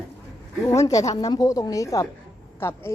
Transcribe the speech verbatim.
นู้นจะทำน้ำพุตรงนี้กับกับ